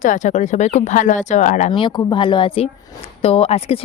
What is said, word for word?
তো আশা করি সবাই খুব ভালো আছো আর আমিও খুব ভালো আছি। তো আজকে